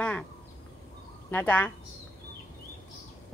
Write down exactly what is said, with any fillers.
มากนะจ๊ะ